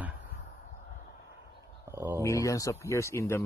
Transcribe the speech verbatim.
Oh. Millions of years in the